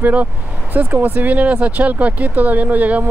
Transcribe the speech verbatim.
pero es como si vinieras a Chalco, aquí todavía no llegamos